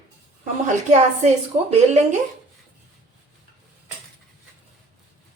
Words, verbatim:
हम हल्के हाथ से इसको बेल लेंगे।